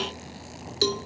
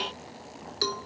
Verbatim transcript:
(no speech)